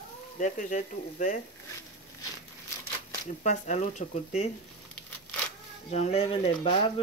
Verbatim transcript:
Dès que j'ai tout ouvert, je passe à l'autre côté. J'enlève les barbes.